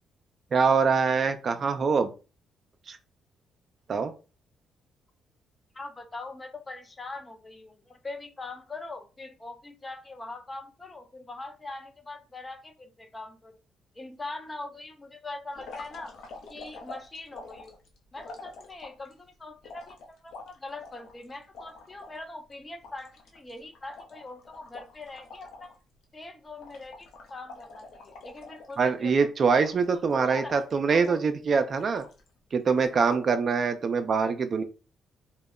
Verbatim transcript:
क्या हो रहा है? कहाँ हो अब? बताओ। क्या बताऊं, मैं तो परेशान हो गई हूँ। घर पे भी काम करो, फिर ऑफिस जाके वहां काम करो, फिर वहां से आने के बाद घर आके फिर से काम करो। इंसान ना हो गई हूँ, मुझे तो ऐसा लगता है ना कि मशीन हो गई हूँ। मैं तो सच में कभी कभी सोचती हूँ ना कि इन चक्करों में मैं गलत फंसती हूँ। मैं तो सोचती हूँ, मेरा तो ओपिनियन स्टार्टिंग से यही था कि भाई औरतों को घर पे रह के अपना सेफ जोन में रह के काम करना चाहिए, लेकिन फिर खुद और ये खुद चॉइस भी खुद तो सोचती हूँ तुम्हारा ही यार था, अगर तुमने ही तो जिद किया था ना कि तुम्हें काम करना है, तुम्हें बाहर की दुनिया